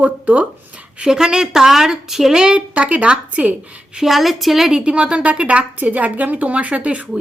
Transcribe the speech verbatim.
করতো, সেখানে তার ছেলে তাকে ডাকছে, শিয়ালের ছেলে রীতিমতন তাকে ডাকছে যে আজকে আমি তোমার সাথে শুই।